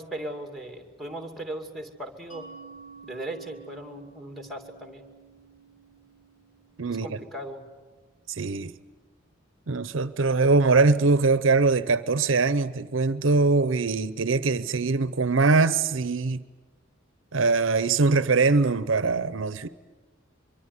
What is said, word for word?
periodos de, tuvimos dos periodos de ese partido de derecha y fueron un, un desastre también. Es Mira, complicado. sí. Nosotros, Evo Morales tuvo creo que algo de catorce años, te cuento, y quería que seguir con más y ah, hizo un referéndum para modificar